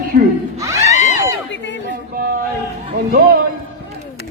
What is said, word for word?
Shoot. Bye. On